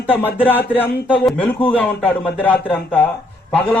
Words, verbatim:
మధ్యరాత్రి అంతా మెలకుగా ఉంటాడు, మధ్యరాత్రి అంతా పగల